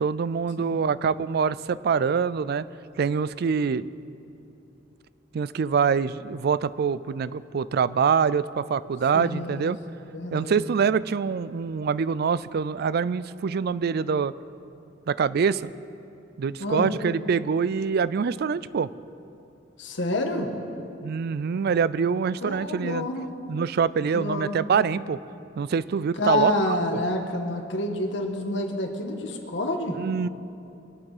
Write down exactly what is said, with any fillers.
Todo mundo Sim. acaba uma hora se separando, né? Tem uns que tem uns que vai volta pro, pro, nego- pro trabalho, outros pra faculdade, Sim. entendeu? Eu não sei se tu lembra que tinha um, um amigo nosso que eu- agora me fugiu o nome dele do- da cabeça do Discord que Ah, ele pegou e abriu um restaurante, pô. sério? Uhum, ele abriu um Ah, restaurante ali legal. no shopping ali, o nome é até Não. Bahrein, pô. Eu não sei se tu viu que tá lotado, pô. Caraca, não acredito. Era dos moleques daqui do Discord?